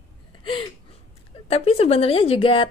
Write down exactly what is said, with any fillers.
Tapi sebenarnya juga